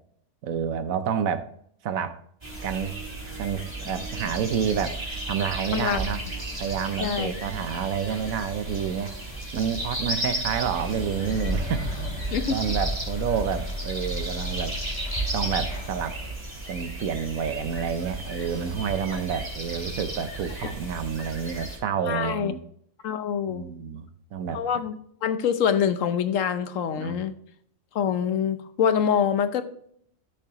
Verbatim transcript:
เออแบบเราต้องแบบสลับกันกันแบบหาวิธีแบบทำลายไม่ได้นะพยายามแบบเสกคาถาอะไรก็ไม่ได้สักทีเนี่ยมันพอดมันคล้ายๆหรอไม่รู้นิดนึงตอนแบบโคโดแบบเออกำลังแบบต้องแบบสลับกันเปลี่ยนแหวนอะไรเงี้ยเออมันห้อยแล้วมันแบบเออรู้สึกแบบถูกครอบงำอะไรนี้แบบเศร้าใช่เศร้าต้องแบบเพราะว่ามันคือส่วนหนึ่งของวิญญาณของของวอร์มอมันก็